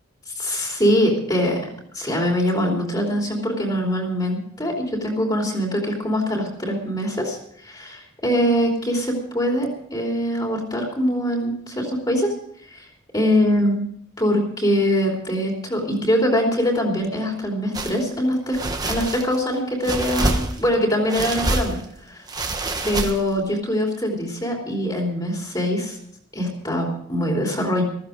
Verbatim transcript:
Sí, eh, sí, a mí me llama mucho la atención porque normalmente yo tengo conocimiento que es como hasta los tres meses eh, que se puede eh, abortar como en ciertos países. Eh, Porque de hecho, y creo que acá en Chile también es hasta el mes tres en las tres, en las tres causales que te bueno, que también eran naturales. Pero yo estudié obstetricia y el mes seis está muy desarrollado